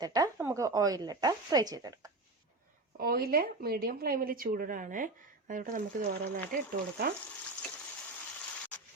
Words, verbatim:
എടുത്തിട്ട് നമുക്ക് ഓയിലിലിട്ട് ഫ്രൈ ചെയ്തെടുക്കാം. ഓയിൽ മീഡിയം ഫ്ലെയിമിൽ ചൂടാണ്, അതുകൊണ്ട് നമുക്കിത് ഓരോന്നായിട്ട് ഇട്ട് കൊടുക്കാം.